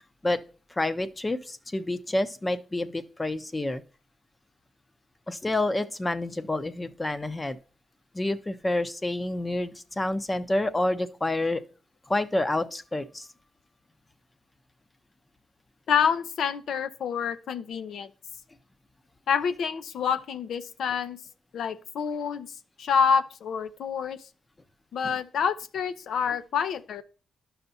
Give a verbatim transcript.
But private trips to beaches might be a bit pricier. Still, it's manageable if you plan ahead. Do you prefer staying near the town center or the quieter, quieter outskirts? Town center for convenience. Everything's walking distance, like foods, shops, or tours, but the outskirts are quieter.